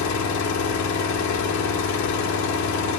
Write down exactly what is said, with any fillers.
(no speech)